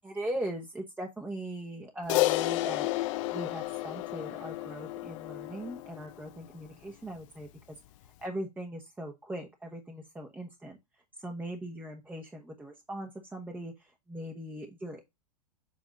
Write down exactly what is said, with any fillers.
It is, it's definitely a way that we have stunted our growth in learning and our growth in communication, I would say, because everything is so quick, everything is so instant. So maybe you're impatient with the response of somebody, maybe you're